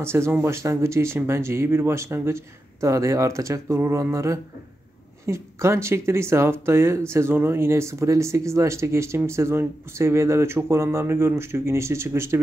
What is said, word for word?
Sezon başlangıcı için bence iyi bir başlangıç. Daha da artacaktır oranları. Kan çiçekleri ise haftayı sezonu yine sıfır virgül elli sekiz ile açtı. Geçtiğimiz sezon bu seviyelerde çok oranlarını görmüştük. İnişli çıkışlı bir